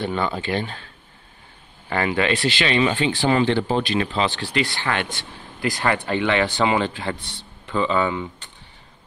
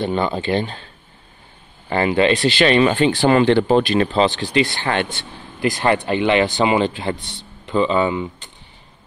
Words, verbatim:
the nut again. And uh, it's a shame. I think someone did a bodge in the past, because this had this had a layer. Someone had, had put um,